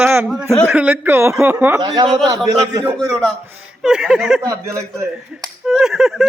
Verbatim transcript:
লিখো জায়গা মতো হাত দিয়ে লাগছে